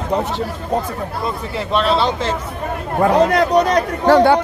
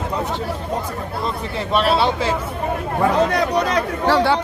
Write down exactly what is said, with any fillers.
Pode ser, pode ser. Pode ser, Guaraná ou Pepsi? Boné, boné, tricô. Não, dá